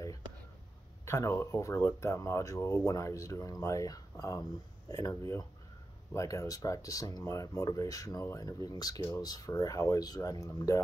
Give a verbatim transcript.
I kind of overlooked that module when I was doing my um, interview. Like I was practicing my motivational interviewing skills for how I was writing them down.